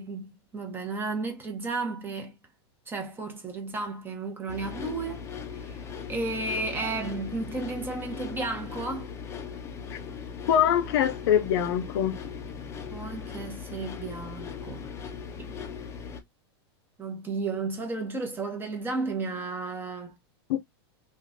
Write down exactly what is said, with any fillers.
Vabbè, non ha né tre zampe, cioè forse tre zampe, comunque non ne ha due. E è tendenzialmente bianco? Può anche essere bianco. Può anche essere bianco. Oddio, non so, te lo giuro, sta cosa delle zampe mi ha...